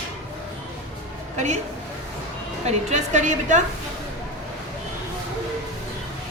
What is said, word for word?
करिए करिए, ट्रेस करिए बेटा।